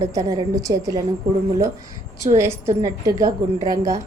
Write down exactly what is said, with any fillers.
తన రెండు చేతులను కుడుములో చూస్తున్నట్టుగా గుండ్రంగా